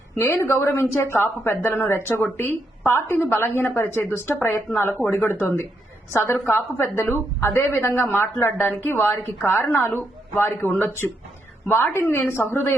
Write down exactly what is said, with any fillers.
నేను గౌరవించే కాపు పెద్దలను రెచ్చగొట్టి పార్టీని బలహీనపరిచే దుష్ట ప్రయత్నాలకు ఒడిగడుతోంది. సదరు కాపు పెద్దలు అదే విధంగా మాట్లాడడానికి వారికి కారణాలు వారికి ఉండొచ్చు. వాటిని నేను సహృదయ